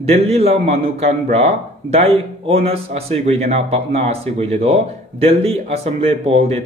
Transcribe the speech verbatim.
Delhi la manukan bra dai onus ase goi gena papna ase goi le do Delhi Assembly poll de